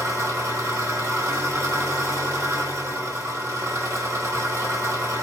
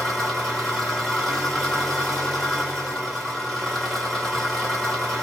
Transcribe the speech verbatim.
(no speech)